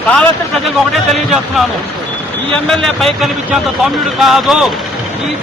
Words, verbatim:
కావలసిన ప్రజలకు ఒకటే తెలియజేస్తున్నాను, ఈ ఎమ్మెల్యే పై కనిపించేంత సౌమ్యుడు కాదు.